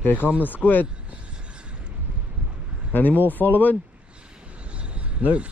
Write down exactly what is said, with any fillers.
Here come the squid. Any more following? Nope.